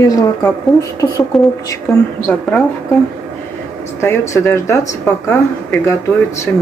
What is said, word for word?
Резала капусту с укропчиком, заправка. Остается дождаться, пока приготовится мясо.